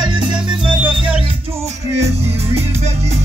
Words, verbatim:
You tell me, my girl, you too crazy, real Becky.